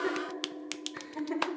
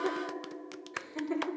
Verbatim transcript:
(no speech)